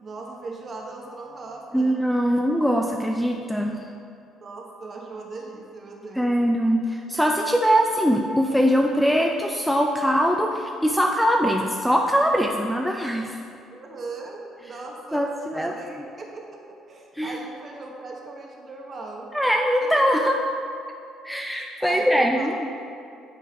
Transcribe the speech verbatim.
Nossa, feijoada você não gosta? Não, não gosto, acredita? Nossa, eu acho uma delícia, meu Deus. Sério. Só se tiver assim, o feijão preto, só o caldo e só calabresa. Só calabresa, nada mais. Aham. Só Nossa, se tiver assim. aí, aí um feijão praticamente normal. Pois é. Nossa,